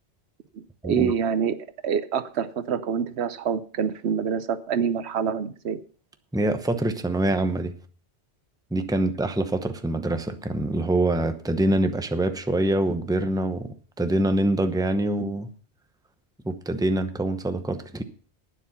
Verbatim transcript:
ايه يعني إيه اكتر فترة كونت فيها اصحاب؟ كان في المدرسة في انهي مرحلة من ازاي؟ هي فترة ثانوية عامة دي دي كانت أحلى فترة في المدرسة. كان اللي هو ابتدينا نبقى شباب شوية وكبرنا وابتدينا ننضج يعني و... وابتدينا نكون صداقات كتير.